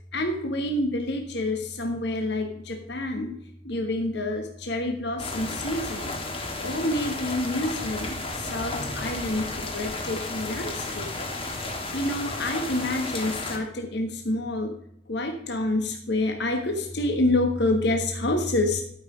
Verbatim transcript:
And quaint villages somewhere like Japan during the cherry blossom season, or maybe New Zealand, South Island's breathtaking landscape. You know, I imagine starting in small, quiet towns where I could stay in local guest houses